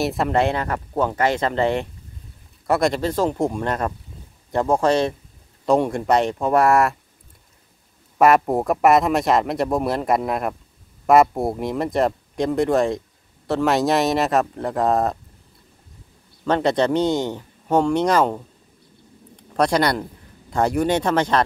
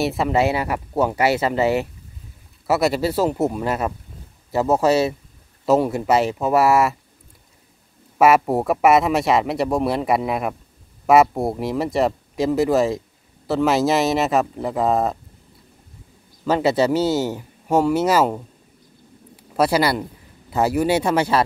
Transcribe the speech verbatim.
ซ้ำใดนะครับกว้างไกลซ้ำใดเขาก็จะเป็นทรงผุ่มนะครับจะบ่ค่อยตรงขึ้นไปเพราะว่าปลาปลูกกับปลาธรรมชาติมันจะบ่เหมือนกันนะครับปลาปลูกนี่มันจะเต็มไปด้วยต้นไม้ใหญ่นะครับแล้วก็มันก็จะมีห่มมีเงาเพราะฉะนั้นถ้าอยู่ในธรรมชาติ